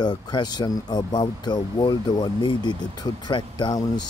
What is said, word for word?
The question about uh, World War needed to track down